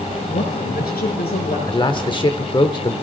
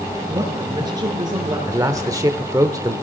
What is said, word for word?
At last the ship approached the